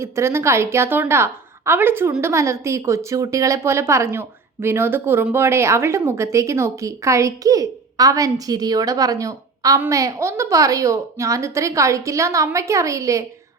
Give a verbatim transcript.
ഇത്രയൊന്നും കഴിക്കാത്തോണ്ടാ. അവൾ ചുണ്ടു മലർത്തി കൊച്ചുകുട്ടികളെ പോലെ പറഞ്ഞു. വിനോദ് കുറുമ്പോടെ അവളുടെ മുഖത്തേക്ക് നോക്കി. കഴിക്ക്, അവൻ ചിരിയോടെ പറഞ്ഞു. അമ്മേ ഒന്ന് പറയോ, ഞാൻ ഇത്രയും കഴിക്കില്ല എന്ന് അമ്മയ്ക്ക് അറിയില്ലേ?